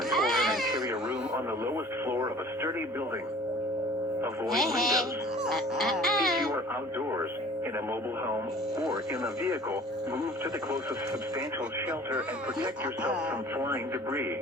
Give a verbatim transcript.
and carry a room on the lowest floor of a sturdy building. Avoid hey, windows. Hey. Uh, uh, uh. If you are outdoors, in a mobile home, or in a vehicle, move to the closest substantial shelter and protect yourself from flying debris.